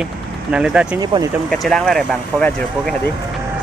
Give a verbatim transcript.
Nang lita cini pun itu mungkin cilang lah rebang, kau wajib pergi hadi.